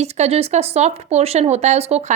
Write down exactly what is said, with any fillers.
बीच का जो इसका सॉफ्ट पोर्शन होता है उसको